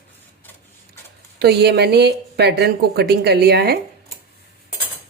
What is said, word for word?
तो ये मैंने पैटर्न को कटिंग कर लिया है।